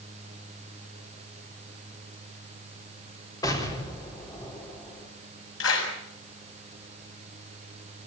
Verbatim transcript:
(no speech)